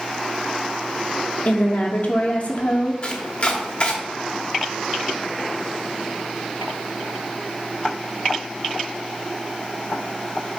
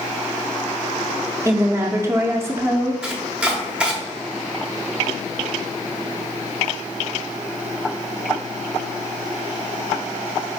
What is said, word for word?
In the laboratory, I suppose?